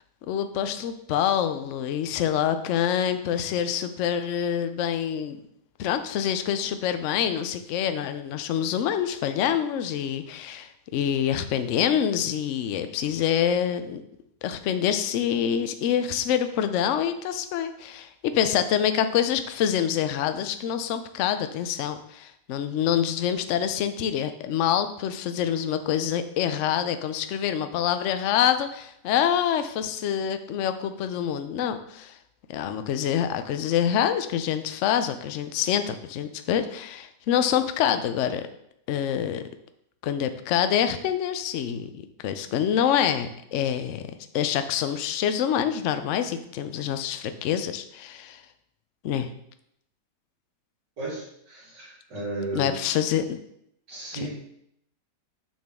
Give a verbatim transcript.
O apóstolo Paulo e sei lá quem, para ser super eh, bem, pronto, fazer as coisas super bem, não sei o quê. Nós, nós somos humanos, falhamos e, e arrependemos e é preciso é arrepender-se e, e receber o perdão e está-se bem. E pensar também que há coisas que fazemos erradas que não são pecado, atenção. Não, não nos devemos estar a sentir mal por fazermos uma coisa errada. É como se escrever uma palavra errada, ai, fosse a maior culpa do mundo. Não. Há, uma coisa, há coisas erradas que a gente faz, ou que a gente sente, ou que a gente que não são pecado. Agora, uh, quando é pecado é arrepender-se. E coisa. Quando não é, é achar que somos seres humanos normais e que temos as nossas fraquezas. Não é? Pois. Uh, não é por fazer. Sim.